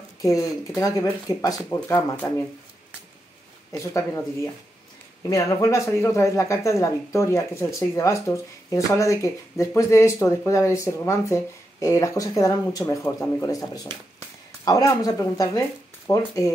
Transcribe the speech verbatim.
que, que tenga que ver que pase por cama también. Eso también lo diría. Y mira, nos vuelve a salir otra vez la carta de la victoria, que es el seis de bastos, y nos habla de que después de esto, después de haber ese romance, eh, las cosas quedarán mucho mejor también con esta persona. Ahora vamos a preguntarle por... Eh,